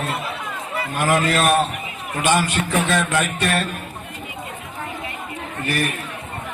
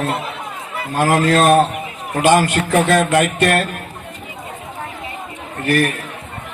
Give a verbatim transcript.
মাননীয় প্রধান শিক্ষকের দায়িত্বে যে